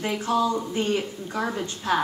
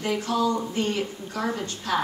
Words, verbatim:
They call the garbage patch.